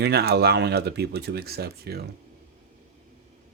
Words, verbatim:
You're not allowing other people to accept you.